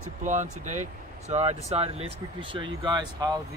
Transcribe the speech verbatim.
to plant today. So I decided let's quickly show you guys how the